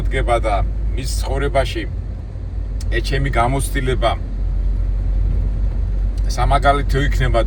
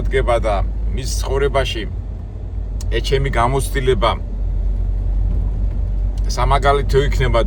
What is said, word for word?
დგება და მის ცხოვრებაში ეჩემი გამოცდილება სამაგალითო იქნება